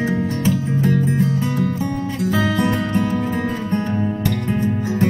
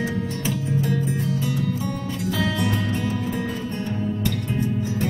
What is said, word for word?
(no speech)